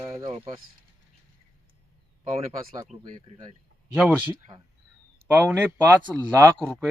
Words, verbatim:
जवळपास पावणे पाच लाख रुपये एकरी राहिले या वर्षी. पावणे पाच लाख रुपये